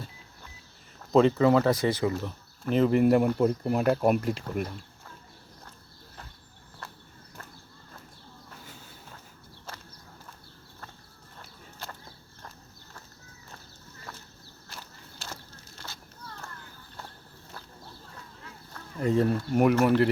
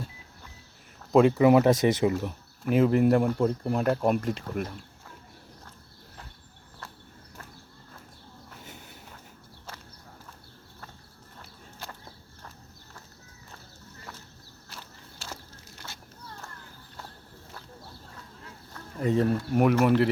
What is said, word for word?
পরিক্রমাটা শেষ হলো, new Vrindavan পরিক্রমাটা complete করলাম। এই যে মূল মন্দিরে